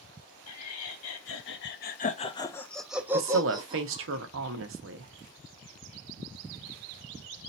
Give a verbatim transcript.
Priscilla faced her ominously.